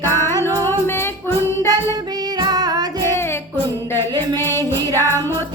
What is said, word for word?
कानों में कुंडल विराजे, कुंडल में हीरा मोती